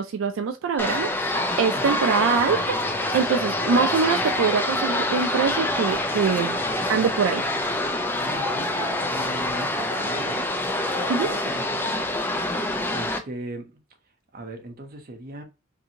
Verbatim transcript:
si lo hacemos para verano, es temporada alta, entonces más o menos te podría conseguir un precio que, que ande por ahí. Ujú. Este, a ver, entonces sería